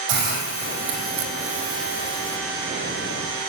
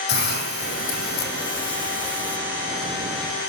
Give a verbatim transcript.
(no speech)